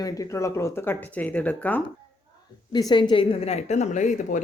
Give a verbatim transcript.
വേണ്ടിയിട്ടുള്ള cloth cut ചെയ്തെടുക്കാം. Design ചെയ്യുന്നതിനായിട്ട് നമ്മൾ ഇതുപോലെ